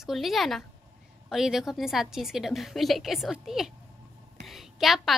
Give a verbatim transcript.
School नहीं जाना। और ये देखो अपने साथ चीज़ के डब्बे में लेके सोती है। क्या